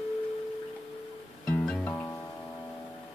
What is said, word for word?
(no speech)